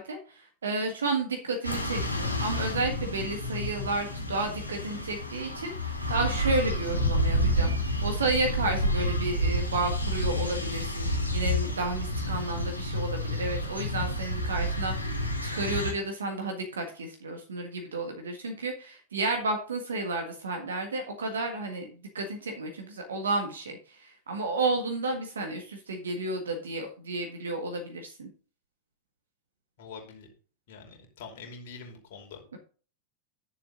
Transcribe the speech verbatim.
Ee, şu anda dikkatimi çekti. Ama özellikle belli sayılar daha dikkatimi çektiği için daha şöyle bir yorumlama yapacağım. O sayıya karşı böyle bir e, bağ kuruyor olabilirsin. Yine daha mistik anlamda bir şey olabilir. Evet, o yüzden senin karşına çıkarıyordur ya da sen daha dikkat kesiliyorsundur gibi de olabilir. Çünkü diğer baktığın sayılarda, saatlerde o kadar hani dikkatini çekmiyor. Çünkü sen olağan bir şey. Ama o olduğunda bir saniye üst üste geliyor da diye diyebiliyor olabilirsin. Olabilir. Yani tam emin değilim bu konuda.